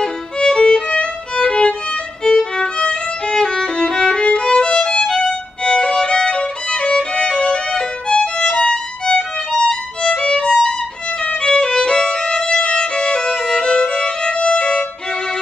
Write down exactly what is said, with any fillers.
(no speech)